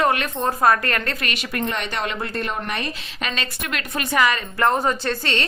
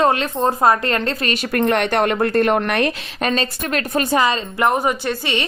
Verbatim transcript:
Only four forty అండి, free shipping లో అయితే అవైలబిలిటీలో ఉన్నాయి. And next beautiful sari blouse వచ్చేసి